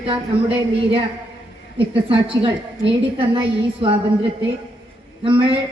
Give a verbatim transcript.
നമ്മുടെ നീര രക്തസാക്ഷികൾ നേടിത്തന്ന ഈ സ്വാതന്ത്ര്യത്തെ നമ്മൾ